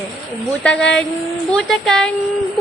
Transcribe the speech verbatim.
Butakan, butakan,